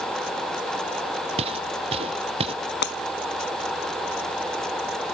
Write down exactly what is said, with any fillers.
(no speech)